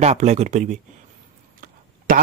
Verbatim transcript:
Apply କରିପାରିବେ।